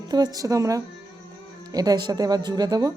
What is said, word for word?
দেখতে পাচ্ছ তোমরা, এটা এর সাথে এবার জুড়ে দেবো।